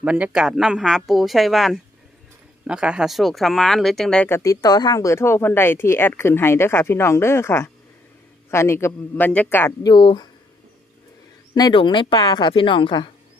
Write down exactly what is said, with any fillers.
บรรยากาศน้ำหาปูชัยว่านนะคะถ้าโชคสมานหรือจังใดก็ติดต่อทางเบอร์โทรเพิ่นใดที่แอดขึ้นให้เด้อค่ะพี่น้องเด้อค่ะค่ะนี่ก็บรรยากาศอยู่ในดงในป่าค่ะพี่น้องค่ะ